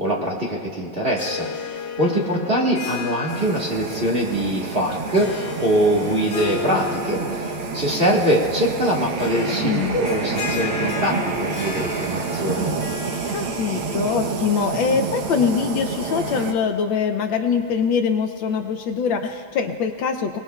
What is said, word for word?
o la pratica che ti interessa. Molti portali hanno anche una selezione di F A Q o guide pratiche. Se serve, cerca la mappa del sito o sezione contatto per chiedere informazioni. Capito, ottimo. E poi con i video sui social dove magari un infermiere mostra una procedura, cioè in quel caso